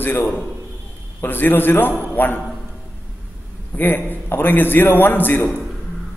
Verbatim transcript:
Zero வரும். ஒரு zero zero one. Okay, அப்புறம் இங்க ஜீரோ ஒன் ஜீரோ.